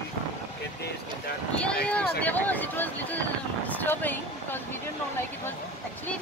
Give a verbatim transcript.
get this, get that. Yeah, yeah. There was. It was little disturbing because we didn't know. Like it was actually.